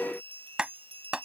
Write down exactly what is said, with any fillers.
(no speech)